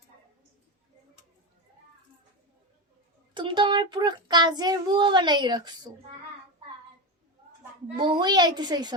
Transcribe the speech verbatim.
তুমি তো আমার পুরো কাজের বুয়া বানাই রাখছো। বহুই আইতে চাইছ।